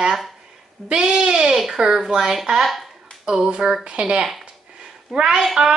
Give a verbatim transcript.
half, big curved line up, over, connect. Right on.